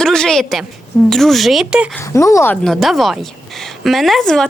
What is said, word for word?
Дружити. Дружити? Ну ладно, давай. Мене звати